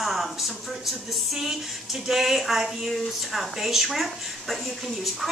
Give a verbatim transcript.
Um, some fruits of the sea. Today I've used uh, bay shrimp, but you can use